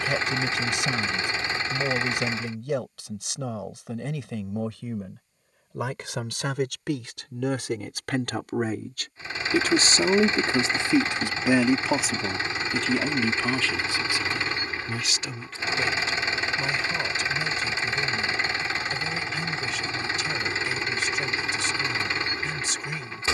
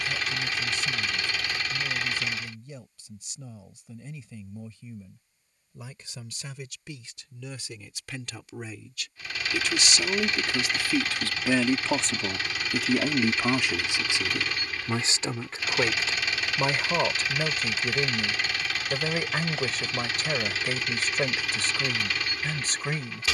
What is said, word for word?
kept emitting sounds more resembling yelps and snarls than anything more human, like some savage beast nursing its pent-up rage. It was solely because the feat was barely possible that he only partially succeeded. My stomach quaked, my heart melted within me. The very anguish of my terror gave me strength to scream, and scream.